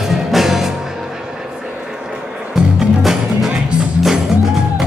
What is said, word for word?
(no speech)